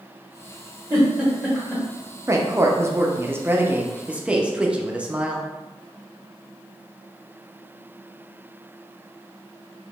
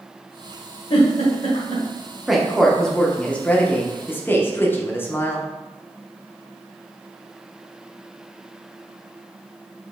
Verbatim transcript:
Frank Corp was working at his renegade, his face twitching with a smile.